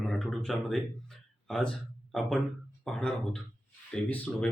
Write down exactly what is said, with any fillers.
Marathi YouTube चॅनलमध्ये आज आपण पाहणार आहोत तेवीस नोव्हेंबर